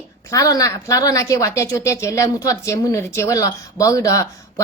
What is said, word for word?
พลาดนะพลาดนะเกี่ยวกับแต่จุดแต่เจริญมุทอดเจมือหนึ่งเจวันละบอกอยู่ดอก